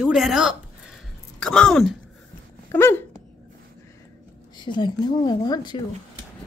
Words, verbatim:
Do that up. Come on. Come on. She's like, no, I want to.